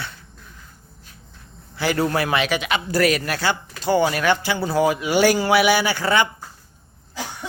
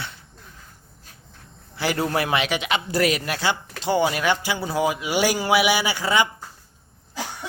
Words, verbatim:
ให้ดูใหม่ๆก็จะอัปเดตนะครับท่อเนี่ยครับช่างบุญโหดเล็งไว้แล้วนะครับ